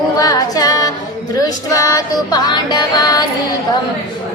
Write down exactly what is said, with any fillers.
उवाच दृष्ट्वा तु पाण्डवानीकं